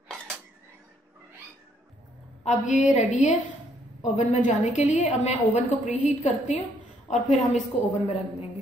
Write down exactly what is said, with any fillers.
अब ये रेडी है ओवन में जाने के लिए। अब मैं ओवन को प्री हीट करती हूँ और फिर हम इसको ओवन में रख देंगे।